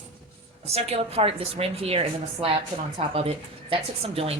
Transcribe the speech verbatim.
a circular part, this rim here, and then a slab put on top of it. That took some doing.